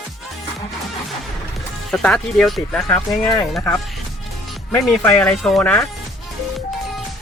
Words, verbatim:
สตาร์ททีเดียวติดนะครับง่ายๆนะครับไม่มีไฟอะไรโชว์นะ